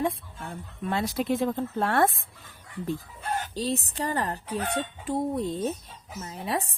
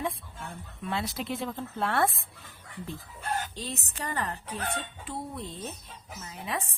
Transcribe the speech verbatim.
minus মাইনাসটা কি হয়ে যাবে এখন প্লাস বি, এ স্কোয়ার আর কি হচ্ছে টু এ মাইনাস